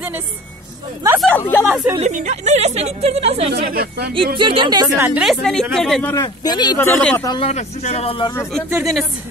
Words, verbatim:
Nasıl yalan söylemeyeyim ya? Ne resmen ittirdin az önce. İttirdin resmen. Resmen ittirdin. Beni ittirdin. İttirdiniz.